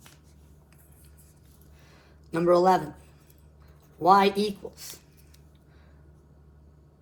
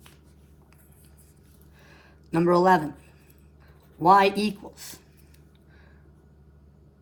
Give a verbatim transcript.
Number eleven, y equals